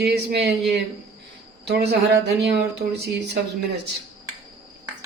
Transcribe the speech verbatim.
इसमें ये थोड़ा सा हरा धनिया और थोड़ी सी सब्ज मिर्च